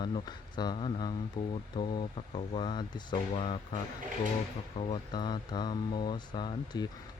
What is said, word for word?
อนุสานังพุทโธภควาติสวากขาโตภควตาธัมโมสันติ